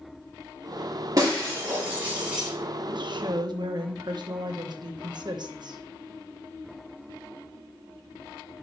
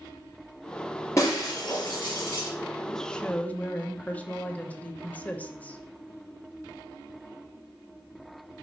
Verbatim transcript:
This shows wherein personal identity consists.